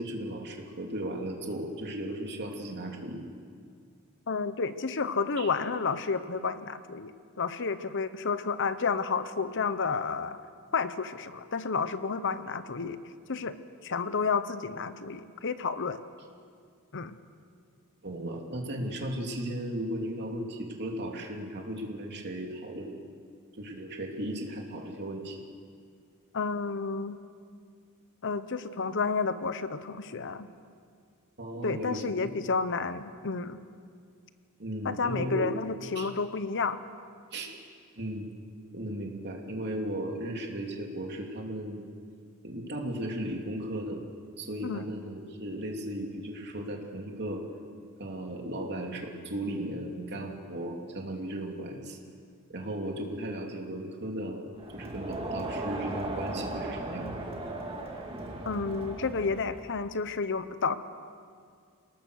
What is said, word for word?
这个老师核对完了做，就是有的时候需要自己拿主意。嗯，对，其实核对完了，老师也不会帮你拿主意，老师也只会说出啊这样的好处，这样的坏处是什么，但是老师不会帮你拿主意，就是全部都要自己拿主意，可以讨论。嗯。懂了。那在你上学期间，如果你遇到问题，除了导师，你还会去跟谁讨论？就是有谁可以一起探讨这些问题？嗯，呃，就是同专业的博士的同学。对，哦，但是也比较难。嗯，大嗯，家每个人那个因为我题目都不一样。嗯，我能明白，因为我认识的一些博士，他们嗯大部分是理工科的，所以他嗯们是类似于就是说在同一个呃老板手组里面干活，相当于这种关系。然后我就不太了解文科的，就是跟导导师之间的关系会是什么样的。嗯，这个也得看，就是有导